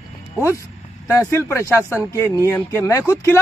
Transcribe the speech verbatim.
उस तहसील प्रशासन के नियम के मैं खुद खिलाफ